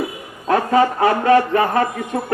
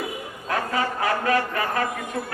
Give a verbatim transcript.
অর্থাৎ আমরা যাহা কিছু